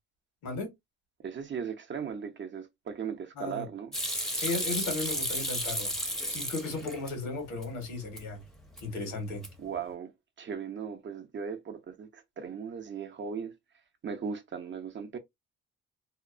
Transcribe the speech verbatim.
¿Mande? Ese sí es extremo, el de que es prácticamente Ah, escalar, ¿no? sí, e- ese también me gustaría intentarlo. Y creo que es un poco más extremo, pero aún así sería interesante. Wow, chévere, no, pues yo de deportes extremos así de hobbies me gustan, me gustan,